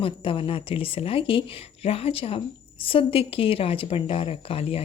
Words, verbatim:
ಮೊತ್ತವನ್ನು ತಿಳಿಸಲಾಗಿ ರಾಜ ಸದ್ಯಕ್ಕೆ ರಾಜಭಂಡಾರ ಖಾಲಿಯಾಗಿ